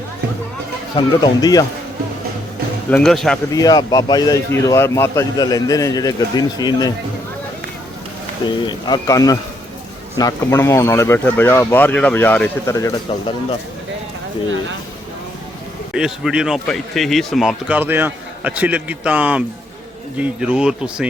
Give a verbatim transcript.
ਸੰਗਤ ਆਉਂਦੀ ਆ, ਲੰਗਰ ਛਕਦੀ ਆ, ਬਾਬਾ ਜੀ ਦਾ ਆਸ਼ੀਰਵਾਦ ਮਾਤਾ ਜੀ ਦਾ ਲੈਂਦੇ ਨੇ ਜਿਹੜੇ ਗੱਦੀ ਨਸ਼ੀਨ ਨੇ। ਤੇ ਆ ਕੰਨ ਨੱਕ ਬਣਵਾਉਣ ਵਾਲੇ ਬੈਠੇ ਬਾਜ਼ਾਰ ਬਾਹਰ, ਜਿਹੜਾ ਬਾਜ਼ਾਰ ਇਸੇ ਤਰ੍ਹਾਂ ਜਿਹੜਾ ਚੱਲਦਾ ਰਹਿੰਦਾ। ਤੇ ਇਸ ਵੀਡੀਓ ਨੂੰ ਆਪਾਂ ਇੱਥੇ ਹੀ ਸਮਾਪਤ ਕਰਦੇ ਹਾਂ। ਅੱਛੀ ਲੱਗੀ ਤਾਂ ਜੀ ਜ਼ਰੂਰ ਤੁਸੀਂ